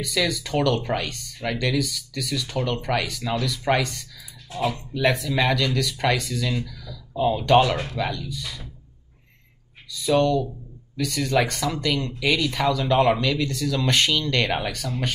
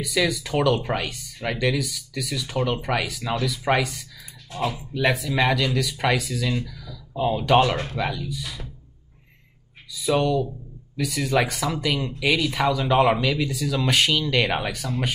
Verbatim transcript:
it says total price, right? There is, this is total price. Now this price, uh, let's imagine this price is in uh, dollar values. So this is like something eighty thousand dollars. Maybe this is a machine data, like some machine